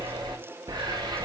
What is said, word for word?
(no speech)